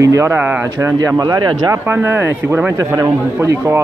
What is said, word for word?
Quindi ora ce ne andiamo all'area Japan e sicuramente faremo un po' di cose